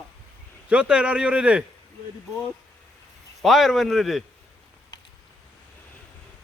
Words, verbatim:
Shooter, are you ready? Ready, boss. Fire when ready.